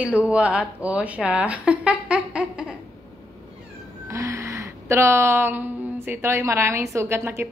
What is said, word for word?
Lua at Osha. Trong, si Troy maraming sugat na